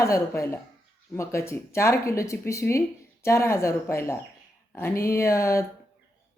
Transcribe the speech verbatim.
हजार रुपयाला मकाची चार किलोची पिशवी चार हजार रुपयाला. आणि